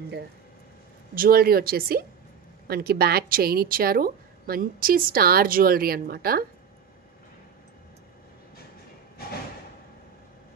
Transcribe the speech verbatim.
Jewellery వచ్చేసి మనకి back chain ఇచ్చారు, మంచి స్టార్ జ్యువెలరీ అన్నమాట.